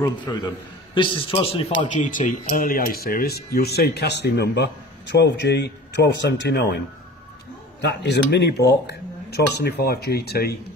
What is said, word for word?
run through them. This is twelve seventy-five G T early A series. You'll see casting number twelve G twelve seventy-nine. That is a mini block twelve seventy-five G T